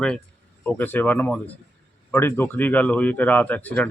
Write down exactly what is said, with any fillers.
ਹੋ ਕੇ ਸੇਵਾ ਨਿਭਾਉਂਦੇ ਸੀ। ਬੜੀ ਦੁੱਖ ਦੀ ਗੱਲ ਹੋਈ ਕਿ ਰਾਤ ਐਕਸੀਡੈਂਟ